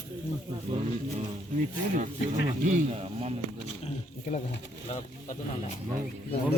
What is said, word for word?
Ini